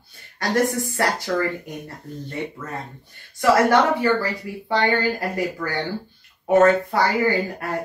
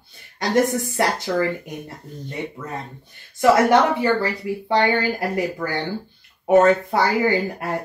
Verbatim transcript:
And this is Saturn in Libra. So a lot of you are going to be firing a Libran or firing a